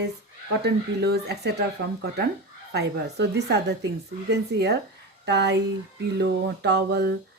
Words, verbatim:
cotton pillows, et cetera from cotton fiber. So these are the things you can see here: tie, pillow, towel,